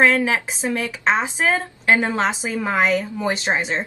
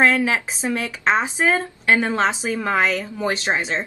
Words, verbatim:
tranexamic acid, and then lastly my moisturizer.